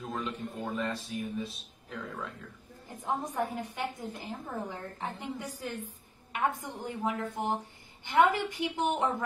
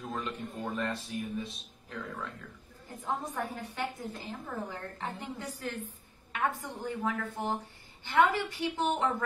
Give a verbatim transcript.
who we're looking for last seen in this area right here. It's almost like an effective Amber Alert. I think this is absolutely wonderful. How do people or